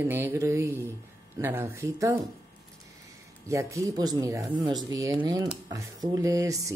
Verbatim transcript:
negro y naranjita. Y aquí pues mirad, nos vienen azules